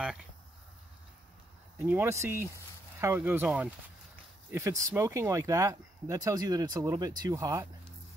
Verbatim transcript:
back. And you want to see how it goes on. If it's smoking like that, that tells you that it's a little bit too hot.